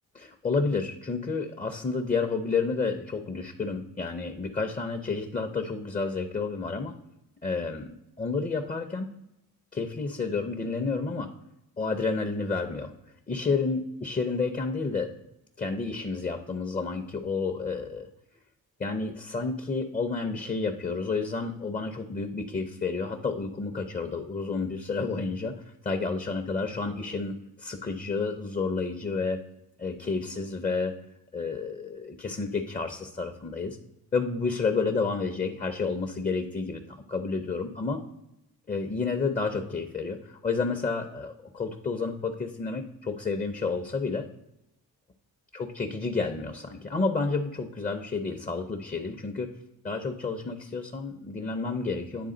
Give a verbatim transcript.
Olabilir. Çünkü aslında diğer hobilerime de çok düşkünüm. Yani birkaç tane çeşitli hatta çok güzel zevkli hobim var ama emm, onları yaparken keyifli hissediyorum, dinleniyorum ama o adrenalini vermiyor. İş yerin iş yerindeyken değil de kendi işimizi yaptığımız zamanki o, eee, yani sanki olmayan bir şey yapıyoruz. O yüzden o bana çok büyük bir keyif veriyor. Hatta uykumu kaçırdı uzun bir süre boyunca ta ki alışana kadar. Şu an işin sıkıcı, zorlayıcı ve, eee, keyifsiz ve, eee, kesinlikle kârsız tarafındayız ve bu bir süre böyle devam edecek. Her şey olması gerektiği gibi tamam, kabul ediyorum ama, eee, yine de daha çok keyif veriyor. O yüzden mesela, eee, koltukta uzanıp podcast dinlemek çok sevdiğim şey olsa bile çok çekici gelmiyor sanki ama bence bu çok güzel bir şey değil, sağlıklı bir şey değil. Çünkü daha çok çalışmak istiyorsam dinlenmem gerekiyor.